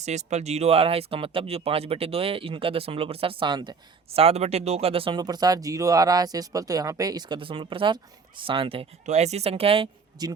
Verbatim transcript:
शेषफल zero आ रहा है, इसका मतलब जो पाँच बटे दो है इनका दशमलव प्रसार शांत है। सात बटे दो का दशमलव प्रसार जीरो आ रहा है शेषफल, तो यहाँ पे इसका दशमलव प्रसार शांत है। तो ऐसी संख्या है जिन